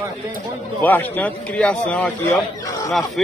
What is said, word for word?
Bastante criação aqui, ó, na feira.